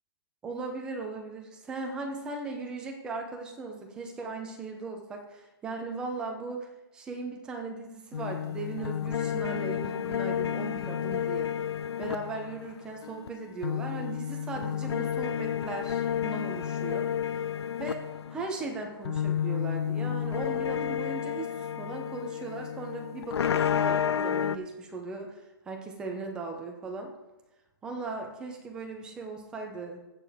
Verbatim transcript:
Olabilir, olabilir. Sen hani senle yürüyecek bir arkadaşın olsa, keşke aynı şehirde olsak. Yani valla bu şeyin bir tane dizisi vardı. Devin Özgür Çınar'la Ebru Günay'ın on bin adım diye. Beraber yürürken sohbet ediyorlar. Hani dizi sadece bu sohbetlerden oluşuyor. Ve her şeyden konuşabiliyorlardı. Yani on bin adım boyunca hiç susmadan konuşuyorlar. Sonra bir bakıyorsun zaman geçmiş oluyor. Herkes evine dağılıyor falan. Valla keşke böyle bir şey olsaydı.